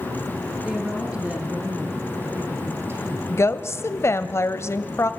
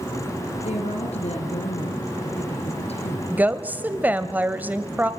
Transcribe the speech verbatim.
Ghosts and vampires in Pro